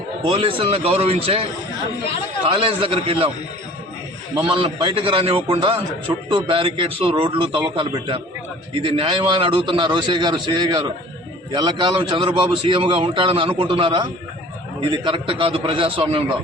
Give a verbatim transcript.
పోలీసులను గౌరవించే కాలేజ్ దగ్గరికి వెళ్ళాం. మమ్మల్ని బయటకు రానివ్వకుండా చుట్టూ బ్యారికేడ్స్, రోడ్లు, తవ్వకాలు పెట్టారు. ఇది న్యాయమా అని అడుగుతున్న రోసే గారు, సిఐ గారు. ఎల్లకాలం చంద్రబాబు సీఎంగా ఉంటాడని అనుకుంటున్నారా? ఇది కరెక్ట్ కాదు ప్రజాస్వామ్యంలో.